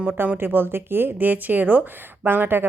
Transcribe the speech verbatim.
মোটামুটি বলতে কি দিয়েছে এরও বাংলা টাকা